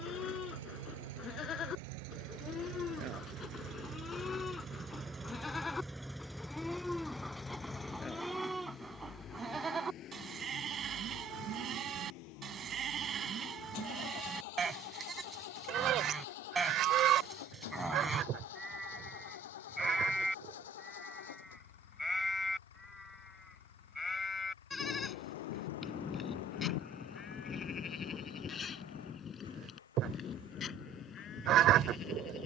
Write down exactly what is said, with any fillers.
(no speech)